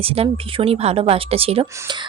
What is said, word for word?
ছিলাম, ভীষণই ভালো বাসটা ছিল।